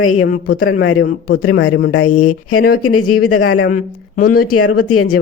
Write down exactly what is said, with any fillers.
യും പുത്രന്മാരും പുത്രിമാരുമുണ്ടായി. ഹെനോക്കിന്റെ ജീവിതകാലം മുന്നൂറ്റി അറുപത്തിയഞ്ച്